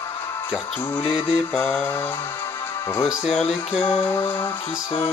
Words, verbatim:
car tous les départs resserrent les cœurs qui se